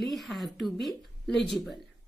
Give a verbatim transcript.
have to be legible.